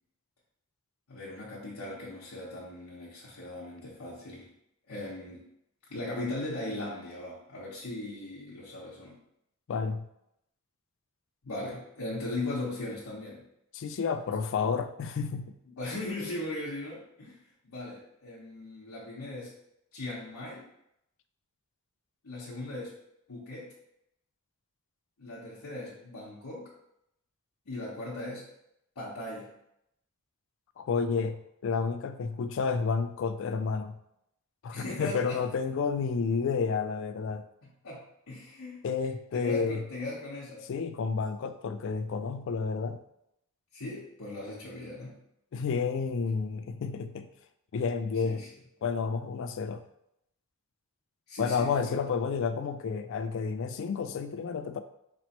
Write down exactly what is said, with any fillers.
A ver, una capital que no sea tan exageradamente fácil. Em, la capital de Tailandia, va. A ver si lo sabes o no. Vale. Vale, eh, te doy cuatro opciones también. Sí, sí, ah, por favor. Vale, sí, porque si no. Vale, em, la primera es Chiang Mai, la segunda es Phuket, la tercera es Bangkok y la cuarta es Pattaya. Oye, la única que he escuchado es Bangkok, hermano. Pero no tengo ni idea, la verdad. ¿Te quedas con, te Este, quedas con esa? sí, con Bangkok, porque desconozco, la verdad. Sí, pues lo has hecho bien, ¿eh? Bien, bien, Sí, bien. sí. Bueno, vamos uno a cero. Sí, Bueno, vamos a sí, decirlo, podemos llegar como que al que dime cinco o seis primero, ¿te parece?